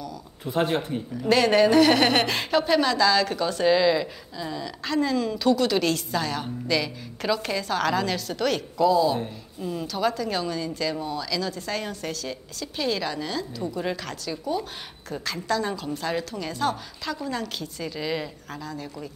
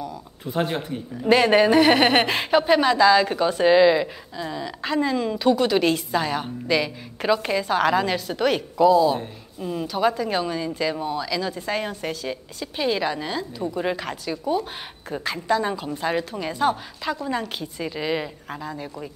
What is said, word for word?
조사지 같은 게 있군요. 네네네. 협회마다 그것을 어, 하는 도구들이 있어요. 음. 네. 그렇게 해서 알아낼 네. 수도 있고, 네. 음, 저 같은 경우는 이제 뭐 에너지 사이언스의 씨피에이라는 네. 도구를 가지고 그 간단한 검사를 통해서 네. 타고난 기질을 알아내고 있고,